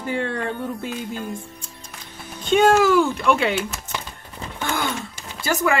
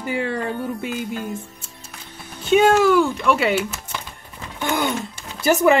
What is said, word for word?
there, little babies. Cute. Okay. Oh, just what I